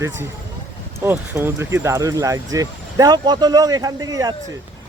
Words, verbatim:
ও সমুদ্র কি দারুণ লাগছে, দেখো কত লোক এখান থেকে যাচ্ছে।